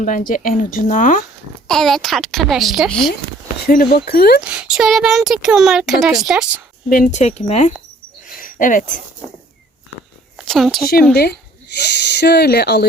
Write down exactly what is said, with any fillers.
Bence en ucuna. Evet arkadaşlar. Evet. Şöyle bakın. Şöyle ben çekiyorum arkadaşlar. Bakın. Beni çekme. Evet. Sen çekme. Şimdi şöyle alıyorum.